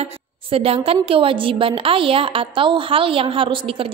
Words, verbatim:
Sedangkan kewajiban ayah atau hal yang harus dikerjakan